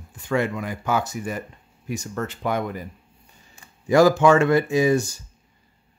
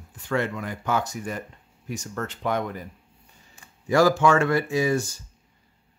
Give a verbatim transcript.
the thread when I epoxied that piece of birch plywood in. The other part of it is